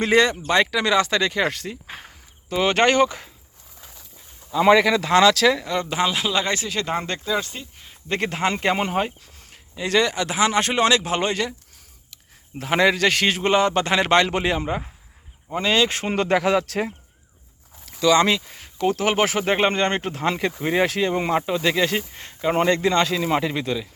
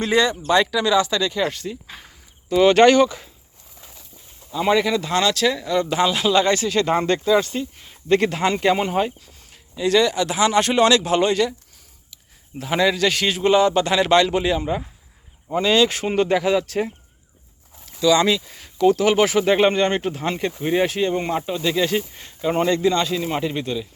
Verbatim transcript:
মিলিয়ে বাইকটা আমি রাস্তায় রেখে আসছি। তো যাই হোক, আমার এখানে ধান আছে, ধান লাগাইছি, সেই ধান দেখতে আসছি, দেখি ধান কেমন হয়। এই যে ধান আসলে অনেক ভালো, এই যে ধানের যে শীষগুলা বা ধানের বাইল বলি আমরা, অনেক সুন্দর দেখা যাচ্ছে। তো আমি কৌতূহলবশত দেখলাম যে আমি একটু ধান ক্ষেত ঘুরে আসি এবং মাঠটাও দেখে আসি, কারণ অনেক দিন আসিনি মাটির ভিতরে।